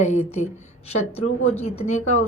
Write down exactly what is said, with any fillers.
रहे थे। शत्रु को जीतने का